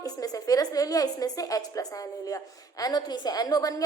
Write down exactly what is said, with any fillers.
इसमें से फेरस ले लिया, इसमें से H प्लस आयन ले लिया, एन ओ थ्री से एन ओ बन गया,